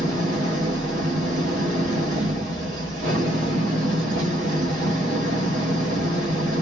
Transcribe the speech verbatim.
(no speech)